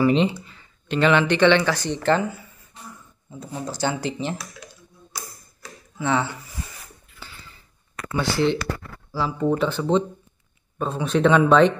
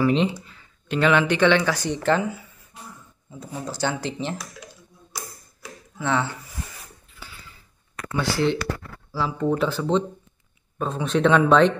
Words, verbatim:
Ini tinggal nanti kalian kasih ikan untuk mempercantiknya. Nah, mesin lampu tersebut berfungsi dengan baik.